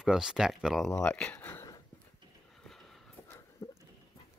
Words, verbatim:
I've got a stack that I like.